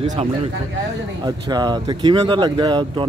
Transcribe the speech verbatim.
ਜੀ ਸਾਹਮਣੇ ਵੇਖੋ। ਅੱਛਾ, ਤੇ ਕਿਵੇਂ ਦਾ ਲੱਗਦਾ ਤੁਹਾਨੂੰ?